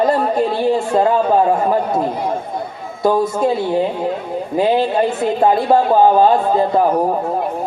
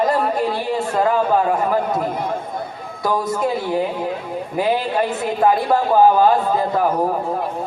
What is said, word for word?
आलम के लिए सरापा रहमत थी। तो उसके लिए मैं एक ऐसी तालिबा को आवाज़ देता हूँ